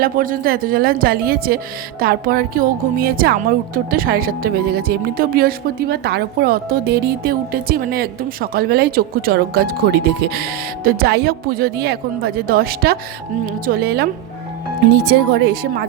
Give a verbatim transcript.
পর্যন্ত এত জ্বালান জ্বালিয়েছে, তারপর আর কি ও ঘুমিয়েছে। আমার উঠতে উঠতে সাড়ে সাতটা বেজে গেছে। এমনিতেও বৃহস্পতিবার, তার উপর অত দেরিতে উঠেছি, মানে একদম সকালবেলায় চক্ষু চড়ক গাছ ঘড়ি দেখে। তো যাই হোক, পুজো দিয়ে এখন বাজে দশটা, চলে এলাম নিচের ঘরে। এসে মা